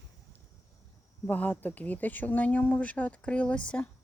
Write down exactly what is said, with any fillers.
Багато квіточок на ньому вже відкрилося.